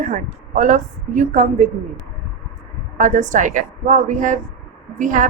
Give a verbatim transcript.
hunt. All of you come with me. Others tiger. Wow, we have we have